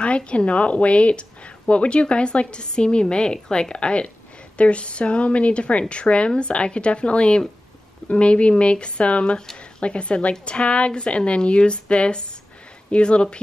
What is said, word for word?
I cannot wait. What would you guys like to see me make? Like, I, there's so many different trims. I could definitely maybe make some, like I said, like tags, and then use this, use little pieces